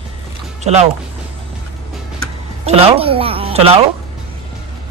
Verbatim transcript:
चलाओ चलाओ चलाओ